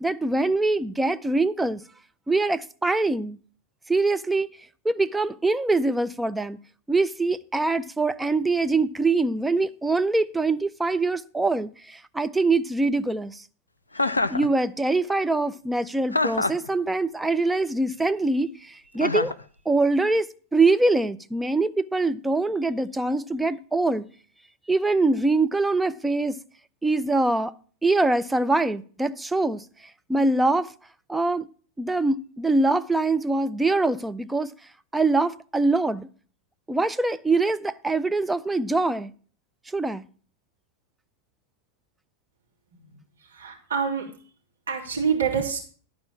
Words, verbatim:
that when we get wrinkles, we are expiring. Seriously, we become invisible for them. We see ads for anti aging cream when we only twenty-five years old. I think it's ridiculous. You were terrified of natural process. Sometimes I realized recently getting older is privilege. Many people don't get the chance to get old. Even wrinkle on my face is a year I survived. That shows my love. Um, the the love lines was there also because I laughed a lot. Why should I erase the evidence of my joy? Should I? Um, Actually, that is